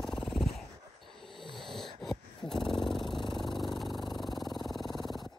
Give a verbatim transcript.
(no speech)